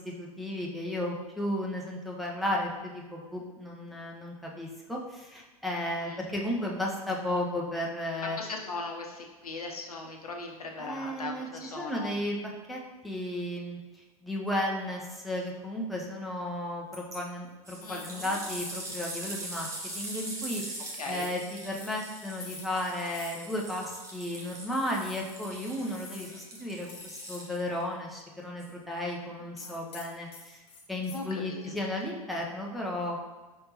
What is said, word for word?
sostitutivi che io più ne sento parlare più dico: "Boh, non non capisco." Ehm, perché comunque basta poco Ma per cosa sono questi qui? Adesso mi trovi impreparata, Ehm, cosa ci sono sono? dei pacchetti, mhmm, di wellness che comunque sono propagan propagandati proprio a livello di marketing, in cui, Okay. ehm, ti permettono di fare due pasti normali e poi uno lo devi sostituire con questo beverone, shakerone proteico, non so bene che Ho influi ci capito. siano all'interno, però